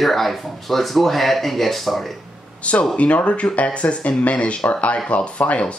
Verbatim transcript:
their iPhone. So let's go ahead and get started. So in order to access and manage our iCloud files,